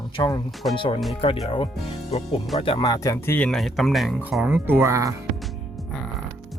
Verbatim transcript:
ช่องคอนโซลนี้ก็เดี๋ยวตัวปุ่มก็จะมาแทนที่ในตำแหน่งของตัว